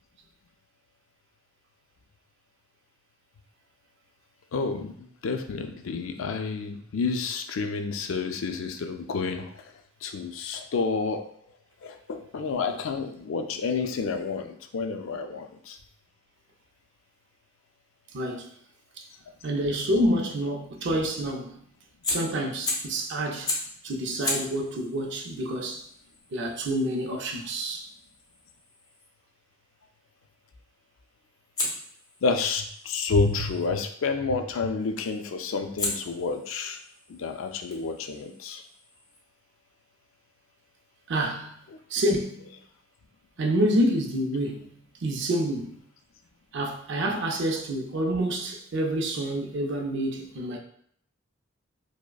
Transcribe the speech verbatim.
Oh, definitely. I use streaming services instead of going to store. No, I can watch anything I want whenever I want. right? And there is so much more choice now. Sometimes it's hard to decide what to watch because there are too many options. That's so true. I spend more time looking for something to watch than actually watching it. Ah, same. And music is the way, is the same way. I've, I have access to almost every song ever made on my